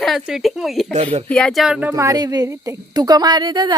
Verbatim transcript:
स्वीटी याच्यावर मारी बेरी ते तुका मारी तर